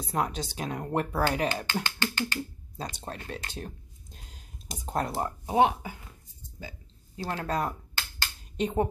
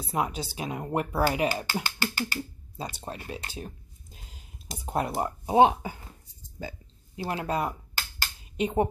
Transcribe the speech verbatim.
It's not just going to whip right up. That's quite a bit too. That's quite a lot. A lot. But you want about equal